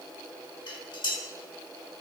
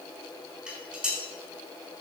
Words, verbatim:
(no speech)